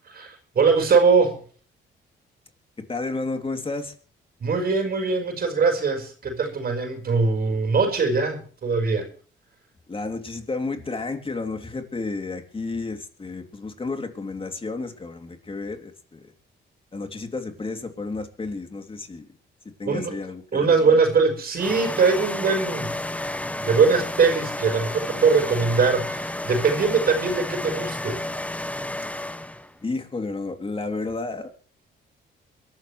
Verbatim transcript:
Hola Gustavo, ¿Qué tal, hermano? ¿Cómo estás? muy bien, muy bien, muchas gracias. ¿Qué tal tu mañana, tu noche ya todavía? La nochecita muy tranquila, ¿no? Fíjate, aquí, este, pues buscando recomendaciones, cabrón, de qué ver, este, la nochecita se presta para unas pelis, no sé si, si tengas ahí Un- algo que unas buenas recomendar. pelis. Sí, traigo un buen de buenas pelis que a lo mejor te puedo recomendar, dependiendo también de qué te guste. Híjole, hermano, la verdad,